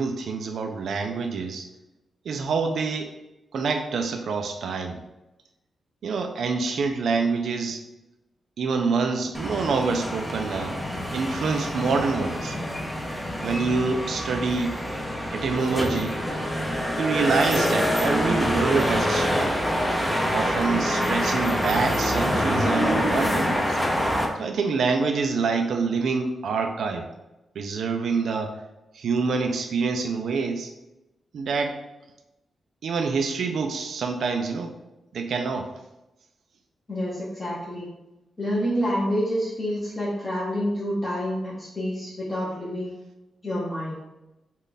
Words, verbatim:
things about languages is how they connect us across time. You know, ancient languages, even ones no longer spoken now, influence modern ones. When you study etymology, you realize that every word has a story, often stretching back centuries and often. So I think language is like a living archive, preserving the human experience in ways that even history books sometimes, you know, they cannot. Yes, exactly. Learning languages feels like traveling through time and space without leaving your mind.